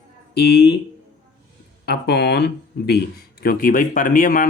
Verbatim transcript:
ई upon B, क्योंकि भाई परमीय मान